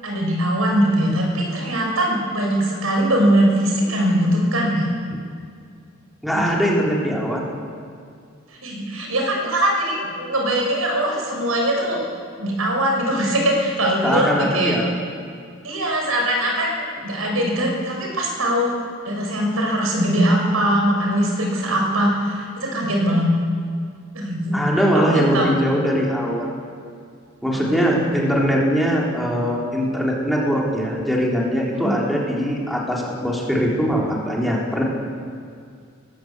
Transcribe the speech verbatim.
ada di awan gitu ya, tapi ternyata banyak sekali bangunan fisik yang dibutuhkan ya. Nggak ada internet di awan. Ya kan kita kan jadi ngebayanginnya, oh semuanya tuh di awan gitu maksudnya kalau itu akan pakai ya. Iya, seakan-akan nggak ada gitu, tapi pas tahu data center harus segede apa, makan listrik seapa, itu kaget banget. Ada malah yang lebih jauh dari awan. Maksudnya internetnya, uh, internet networknya, jaringannya itu ada di atas atmosfer itu malah banyak. Pernah